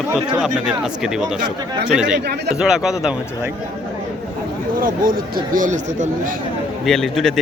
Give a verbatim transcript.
তথ্য আপনাদের আজকে দিব দর্শক। চলে যাই, জোড়া কত দাম হচ্ছে ভাই? বিয়াল্লিশ তেতাল্লিশ বিয়াল্লিশ দুটো